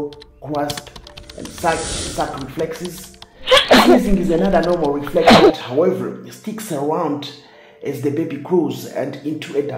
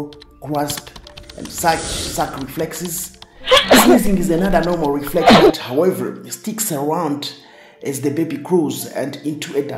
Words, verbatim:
grasp and suck, suck reflexes. Sneezing is another normal reflex that, however, sticks around as the baby grows and into adulthood.